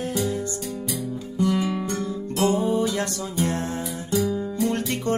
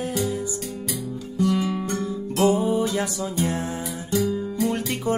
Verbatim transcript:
Voy a soñar multicolor.